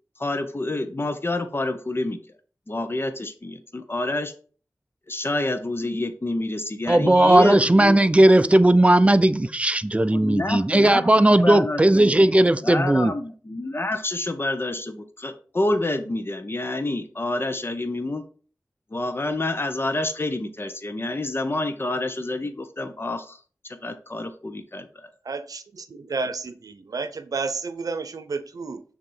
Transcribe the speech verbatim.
پاره پو... مافیا رو پاره پوره میکرد، واقعیتش میگه، چون آرش شاید روز یک نمیرسید. یعنی با آرش من گرفته بود محمد، چی داری میگی؟ نگهبان و دو پزشک گرفته بود، نقششو برداشته بود. قول بهت میدم یعنی آرش اگه میمون، واقعا من از آرش خیلی میترسیدم. یعنی زمانی که آرش رو زدی گفتم آخ چقدر کار خوبی کرد. از چی ترسیدی؟ من که بسته بودمشون به تو.